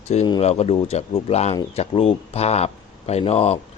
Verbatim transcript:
ซึ่งเราก็ดูจากรูปร่างจากรูปภาพภายนอก